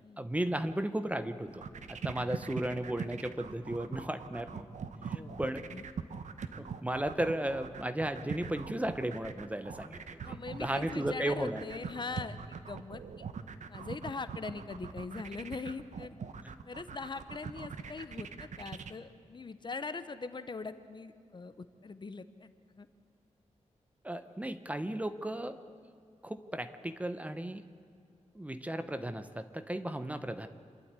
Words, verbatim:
अ, मी लहानपणी खूप रागीट होतो. आता माझा सूर आणि बोलण्याच्या पद्धतीवरून वाटणार. हो. पण मला तर अ, माझ्या आजीनी पंचवीस आकडेमोड मोजायला सांगितले हां, होते. म्हणजे मी दहा ने तेच तुझं काही विचारणार होणार होते. नाही. हां, गंमत की माझंही दहा आकड्यांनी कधी काही झालं नाही. तर खरंच दहा आकड्यांनी असं काही होतं का? असं मी विचारणारच होते, पण तेवढ्यात तुम्ही अ, उत्तर दिलंत त्याचं. अ, नाही काही लोकं खूप प्रॅक्टिकल आणि विचारप्रधान असतात, तर काही भावनाप्रधान.